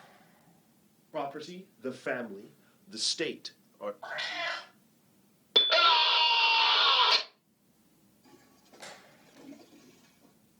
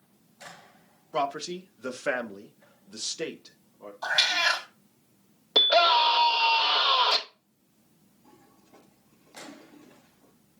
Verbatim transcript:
property, the family, the state, or...